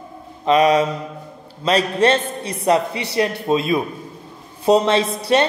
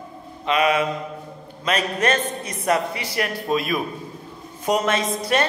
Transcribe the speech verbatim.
um, my grace is sufficient for you, for my strength